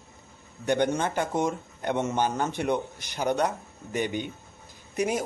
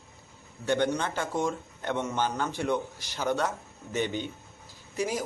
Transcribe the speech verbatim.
দেবেন্দ্রনাথ ঠাকুর এবং মার নাম ছিল সারদা দেবী। তিনি